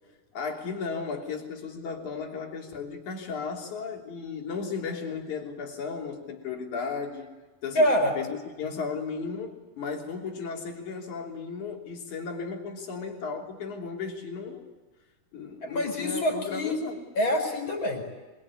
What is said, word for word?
Aqui não, aqui as pessoas ainda estão naquela questão de cachaça e não se investe muito em educação, não tem prioridade. Então, assim, Cara, pessoas que ganham salário mínimo, mas vão continuar sempre ganhando salário mínimo e sendo a mesma condição mental, porque não vão investir no, é, mas isso numa aqui programação. é assim também.